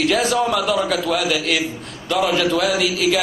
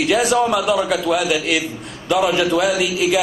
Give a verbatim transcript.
الإجازة وما درجة هذا الإثم؟ درجة هذه الإجازة